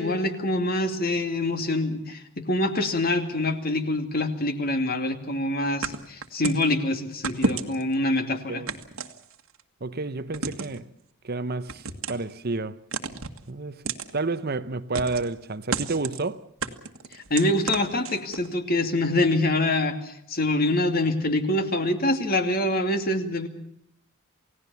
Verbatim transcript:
Igual es como más eh, emoción, es como más personal que una película, que las películas de Marvel, es como más simbólico en ese sentido, como una metáfora. Ok, yo pensé que, que era más parecido. Entonces, tal vez me, me pueda dar el chance. ¿A ti te gustó? A mí me gustó bastante, siento que es una de mis, ahora se volvió una de mis películas favoritas y la veo a veces de